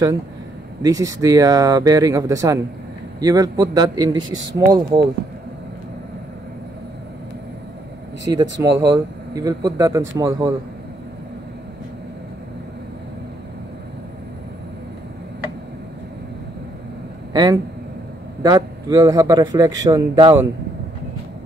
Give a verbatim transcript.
This is the uh, bearing of the sun. You will put that in this small hole. You see that small hole? You will put that on small hole. And that will have a reflection down